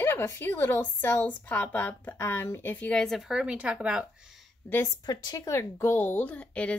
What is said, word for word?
did have a few little cells pop up. Um, if you guys have heard me talk about this particular gold, it is